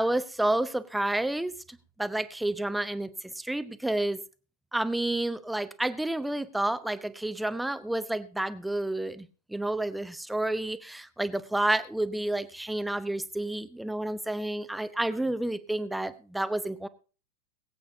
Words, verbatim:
I was so surprised by that K-drama and its history because I mean, like I didn't really thought like a K-drama was like that good. You know, like the story, like the plot would be like hanging off your seat. You know what I'm saying? I, I really, really think that that wasn't going.